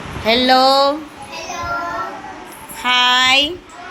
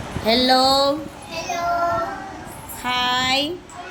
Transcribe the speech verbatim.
hello hello hi